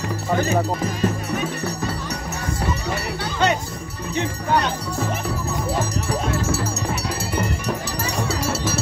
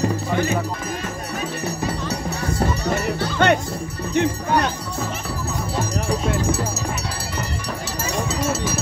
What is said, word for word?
Hey, Jim,